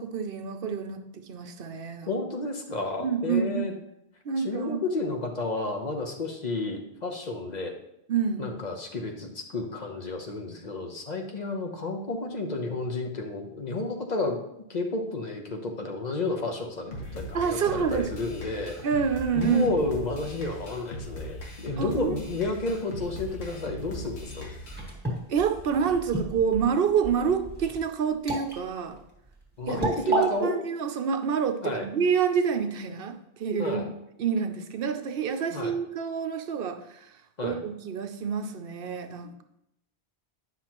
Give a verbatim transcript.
国人わかるようになってきましたね、なんか。本当ですか？うんうんうん。えー、なんか、中国人の方はまだ少しファッションでうん。なんか識別つく感じはするんですけど、最近あの韓国人と日本人ってもう日本の方が K-ケーポップ の影響とかで同じようなファッションされてたり活あ、躍されそうなんです。たりするんで、うんうんうん。もう私には分かんないですね。え、どこあ、見分けるコツ教えてください。どうするんですか？やっぱなんつうかこう、マロ、マロ的な顔っていうか、優マロ的しい感な顔？じの、そう、ま、マロっていうか、はい。平安時代みたいなっていうは意味なんですけど、なんかちょっとへ優い。しいはい。顔の人が多はい。い気がしますね。なんか